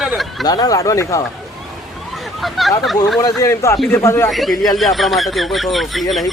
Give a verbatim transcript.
Lana લાડવા નહીં ખાવા. હા તો ભોળું મોડા છે એમ તો આપી દે પાછું આખી પેલી આલ દે આપણા માટે તો એવું કોઈ તો પ્રિય નહીં.